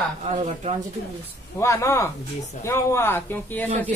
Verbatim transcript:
Transitive हुआ ना जी sir. क्यों हुआ? क्योंकि